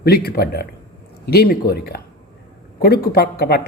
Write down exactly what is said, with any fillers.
ఉలిక్కిపడ్డాడు. ఇదేమి కోరిక? కొడుకు పక్క పట్ట